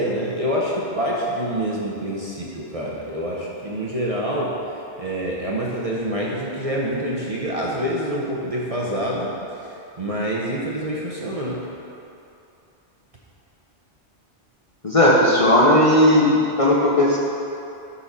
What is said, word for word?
Eu acho que parte do mesmo princípio, cara. Eu acho que, no geral, é, é uma estratégia de marketing que já é muito antiga, às vezes um pouco defasada, mas infelizmente funciona. Pois é, funciona e pelo que eu perce-